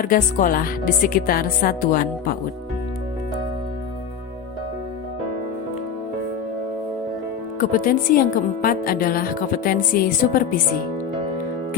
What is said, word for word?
warga sekolah di sekitar satuan PAUD. Kompetensi yang keempat adalah kompetensi supervisi.